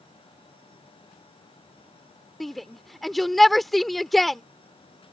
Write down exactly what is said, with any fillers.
Leaving, and you'll never see me again!